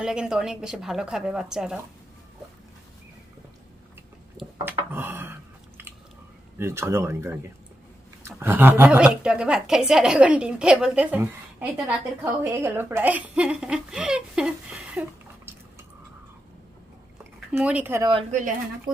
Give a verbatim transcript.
তাহলে কিন্তু অনেক বেশি ভালো খাবে বাচ্চারা। এই 저녁 아닌가 이게? একটু আগে ভাত খাইছে আর এখন ডিম খেয়ে বলতেছে এই তো রাতের খাওয়া হয়ে গেল প্রায়। মুড়ি খাওয়া অল্প হলে না